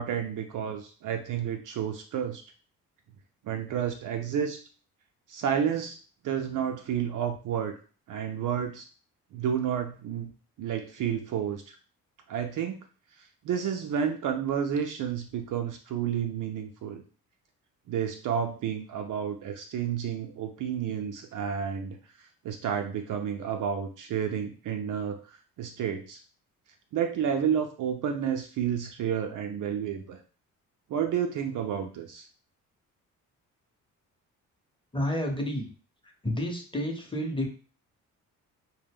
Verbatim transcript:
important because I think it shows trust. When trust exists, silence does not feel awkward and words do not mm, like feel forced. I think this is when conversations becomes truly meaningful. They stop being about exchanging opinions and start becoming about sharing inner states. That level of openness feels rare and valuable. What do you think about this? I agree. This stage feel